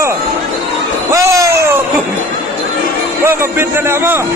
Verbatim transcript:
Oh! Oh! Compete na mo!